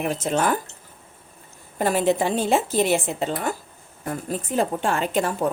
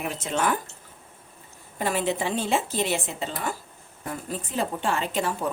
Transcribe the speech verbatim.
வச்சிடலாம். இப்போ நம்ம இந்த தண்ணியில் கீரையை சேர்த்துடலாம். மிக்சியில் போட்டு அரைக்க தான் போகிறோம்.